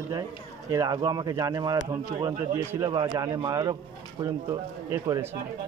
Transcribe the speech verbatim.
যায়। এর আগেও আমাকে জানে মারা ধমকি পর্যন্ত দিয়েছিল বা জানে মারারও পর্যন্ত এ করেছিল।